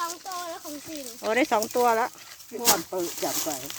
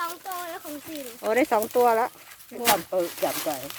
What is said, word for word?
สองตัวแล้วของสี่โอ้ได้สองตัวแล้วจับเออจับไป